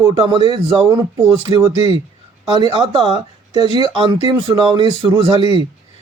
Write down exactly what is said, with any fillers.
कोर्टामध्ये जाऊन पोहोचली होती आणि आता त्याची अंतिम सुनावणी सुरू झाली.